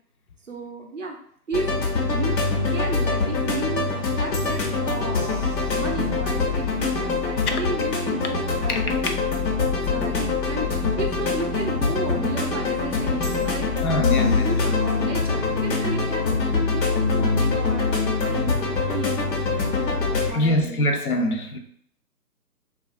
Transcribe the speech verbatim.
So yeah, if you can, like if you accept uh, money for everything, that really makes you uh, if you can go nearby, as I said, nearby uh, uh, yes, yes. beauty or nature, definitely I think you can also enjoy, right? Yes, let's end.